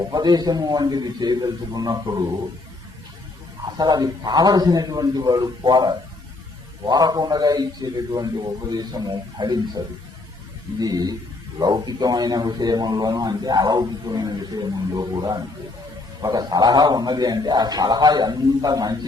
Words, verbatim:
ఉపదేశము వంటిది చేయదలుచుకున్నప్పుడు అసలు అది కావలసినటువంటి వాడు కోరాలి. కోరకుండా ఇచ్చేటటువంటి ఉపదేశము ఫలించదు. ఇది లౌకికమైన విషయంలోనూ అంటే అలౌకికమైన విషయంలో కూడా అంతే. ఒక సలహా ఉన్నది అంటే ఆ సలహా ఎంత మంచి